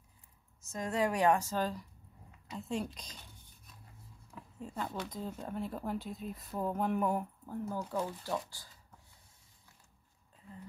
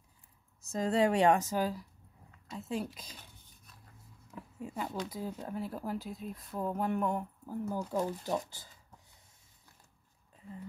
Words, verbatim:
So there we are. So I think, I think that will do. But I've only got one, two, three, four, one more, one more gold dot. Um,